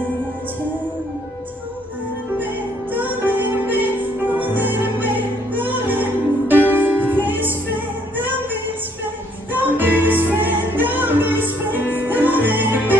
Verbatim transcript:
Don't